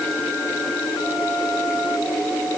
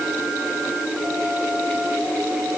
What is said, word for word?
(no speech)